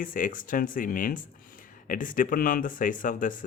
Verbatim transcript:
is extensive means it is dependent on the size of the